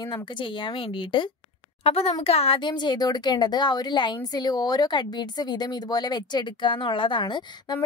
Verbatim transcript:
നമുക്ക് ചെയ്യാൻ വേണ്ടിയിട്ട്. അപ്പോൾ നമുക്ക് ആദ്യം ചെയ്ത് കൊടുക്കേണ്ടത് ആ ഒരു ലൈൻസിൽ ഓരോ കട്ട് ബീഡ്സ് വീതം ഇതുപോലെ വെച്ചെടുക്കുക എന്നുള്ളതാണ്. നമ്മൾ